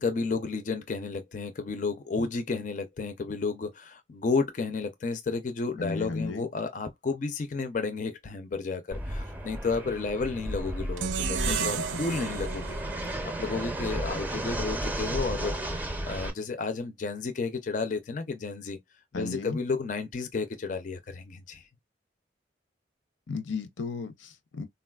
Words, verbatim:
कभी लोग लीजेंड कहने लगते हैं, कभी लोग ओजी कहने लगते हैं, कभी लोग गोट कहने लगते हैं। इस तरह के जो हाँ जी, डायलॉग हाँ हैं वो जी। अ, आपको भी सीखने पड़ेंगे एक टाइम पर जाकर। नहीं तो आप रिलायबल नहीं लगोगे लोगों के साथ, नहीं तो आप कूल नहीं लगोगे। आप लगोगे कि आउट ऑफ डेट हो चुके हो और अ, जैसे आज हम जेन ज़ी कह के चिढ़ा लेते हैं ना कि जेन ज़ी, हाँ वैसे जी। कभी लोग नाइंटीज़ कह के चिढ़ा लिया करेंगे। जी। जी, तो